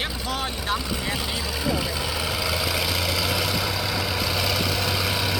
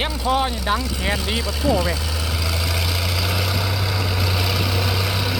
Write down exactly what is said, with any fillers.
เสียงพอนี่ดังแขนดีแบบโก้เว้ย